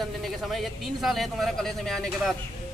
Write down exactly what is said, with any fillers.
देने के समय, ये तीन साल है तुम्हारा कलेजे में आने के बाद।